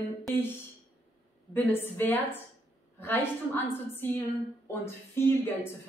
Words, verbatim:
Ich bin es wert, Reichtum anzuziehen und viel Geld zu verdienen.